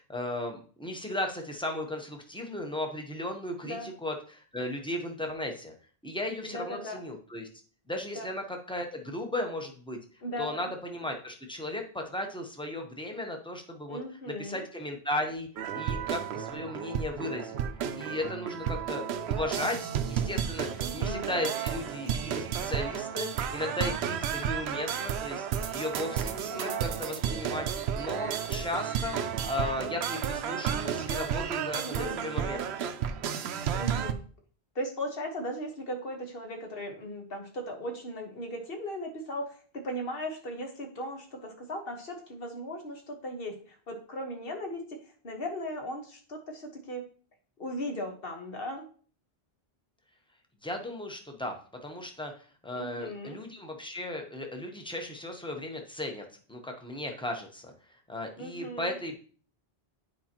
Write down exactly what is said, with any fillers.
Э, не всегда, кстати, самую конструктивную, но определенную Да. критику от, э, людей в интернете. И я ее всё равно Да-да-да. ценил. То есть даже если Да. она какая-то грубая может быть, то Да-да. надо понимать то, что человек потратил свое время на то, чтобы вот написать Мгм. комментарий и как-то свое мнение выразить. И это нужно как-то уважать. Естественно, не всегда эти люди какие-то специалисты, иногда их критика неуместна, то есть ее вовсе не стоит как-то воспринимать. Но часто, а, я к ним прислушиваюсь и работаю над этими моментами. Мгм. То есть получается, даже если какой-то человек, который, м, там что-то очень на негативное написал, ты понимаешь, что если то он что-то сказал, там всё-таки, возможно, что-то есть. Вот кроме ненависти, наверное, он что-то всё-таки увидел там, да? Я думаю, что да, потому что, э, Мгм. людям вообще, э, люди чаще всего свое время ценят, ну, как мне кажется. А, и по Мгм. этой